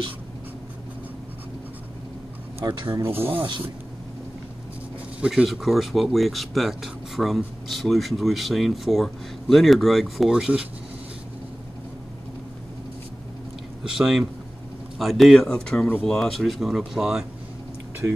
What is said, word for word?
our terminal velocity, which is of course what we expect from solutions we've seen for linear drag forces. The same idea of terminal velocity is going to apply